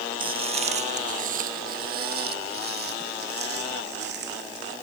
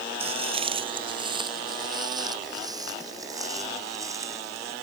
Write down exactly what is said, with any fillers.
(no speech)